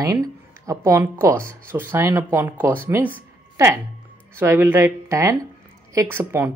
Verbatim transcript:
sine upon cos. So sine upon cos means tan. So I will write tan x upon